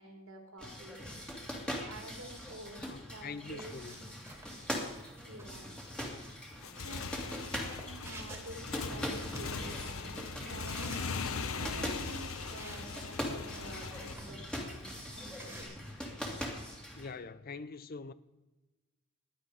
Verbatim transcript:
and uh, confidence. Another story Thank you, that story. is yeah. Uh, there is one story um, uh, about uh, emotional intelligence. Yeah, yeah. Thank you so much.